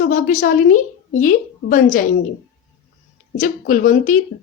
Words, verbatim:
सौभाग्यशालिनी ये बन जाएंगी। जब कुलवंती